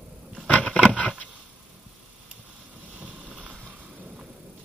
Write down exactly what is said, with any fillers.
(no speech)